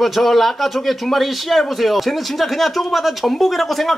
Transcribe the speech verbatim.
저 아까 저게 두 마리 씨알 보세요. 쟤는 진짜 그냥 조그마한 전복이라고 생각